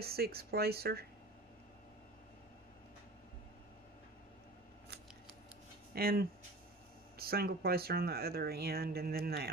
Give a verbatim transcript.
Six placer. And single placer on the other end, and then that.